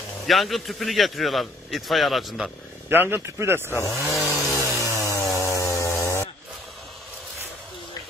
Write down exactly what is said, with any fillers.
yangın tüpünü getiriyorlar itfaiye aracından. Yangın tüpüyle sıkalım.